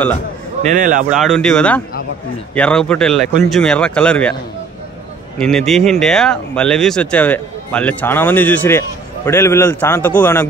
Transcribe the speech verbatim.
నేనే అప్పుడు ఆడుంటివి కదా ఎర్ర పుట్టు వెళ్ళాయి కొంచెం ఎర్ర కలర్వి నిన్ను తీసిండే భలే వీసి వచ్చావి మళ్ళీ చాలా మంది చూసిరే పొడేలు పిల్లలు చాలా తక్కువగా